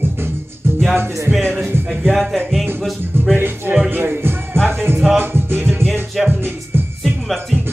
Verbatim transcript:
Got the Spanish, I got that English ready for you. I can talk even in Japanese. Sigma